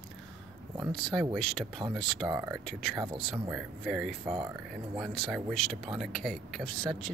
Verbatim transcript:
Once I wished upon a star to travel somewhere very far, and once I wished upon a cake of such